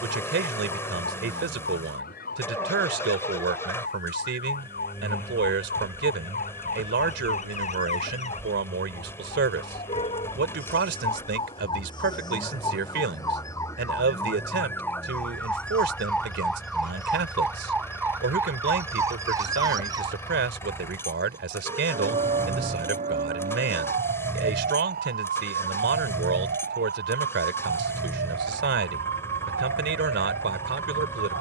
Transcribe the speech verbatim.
which occasionally becomes a physical one, to deter skillful workmen from receiving and employers from giving a larger remuneration for a more useful service. What do Protestants think of these perfectly sincere feelings, and of the attempt to enforce them against non-Catholics? Or who can blame people for desiring to suppress what they regard as a scandal in the sight of God and man? A strong tendency in the modern world towards a democratic constitution of society, accompanied or not by popular political